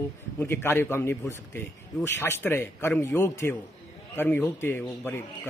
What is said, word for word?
उनके कार्यों को हम नहीं भूल सकते। वो शास्त्र है, कर्म योग थे, वो कर्म योग थे, वो बड़े